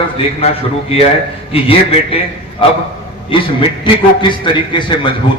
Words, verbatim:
देखना शुरू किया है कि ये बेटे अब इस मिट्टी को किस तरीके से मजबूत